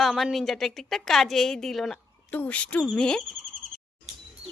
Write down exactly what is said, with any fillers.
আমার নিনজা টেকটিকটা কাজেই দিল না, দুষ্টু মেয়ে।